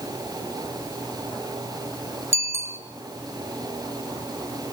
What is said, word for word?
(no speech)